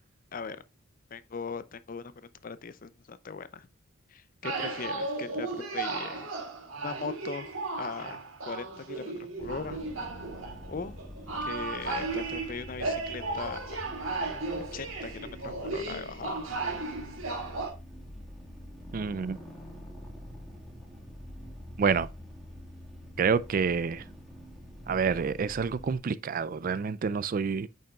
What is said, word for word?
A ver, tengo, tengo una pregunta para ti, esta es bastante buena. ¿Qué prefieres? ¿Que te atropelle una moto a cuarenta kilómetros por hora o que te atropelle una bicicleta a ochenta kilómetros por hora de bajada? Mm, bueno, creo que, a ver, e- es algo complicado. Realmente no soy